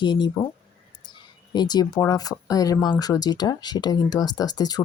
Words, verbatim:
শুকিয়ে নিব। এই যে বড়া এর মাংস যেটা, সেটা কিন্তু আস্তে আস্তে ছোট